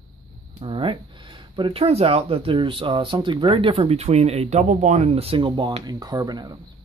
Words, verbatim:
All right. But it turns out that there's uh, something very different between a double bond and a single bond in carbon atoms.